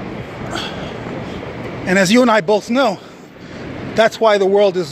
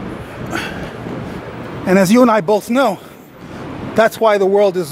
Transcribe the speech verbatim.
And as you and I both know, that's why the world is